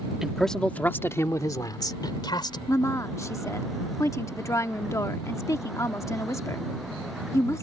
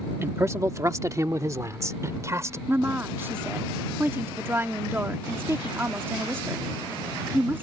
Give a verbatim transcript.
And Percival thrust at him with his lance, and cast... "Mamma," she said, pointing to the drawing-room door, and speaking almost in a whisper, "you must